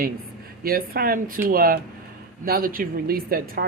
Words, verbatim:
Yeah, it's time to, uh, now that you've released that toxic